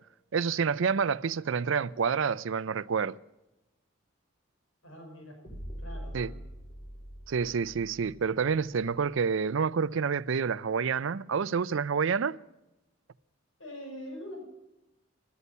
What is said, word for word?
Eso sí, en la fiamma la pizza te la entregan cuadrada, si mal no recuerdo. Ah, mira, claro. Sí, sí, sí, sí, sí. Pero también este, me acuerdo que, no me acuerdo quién había pedido la hawaiana. ¿A vos te gusta la hawaiana? Eh,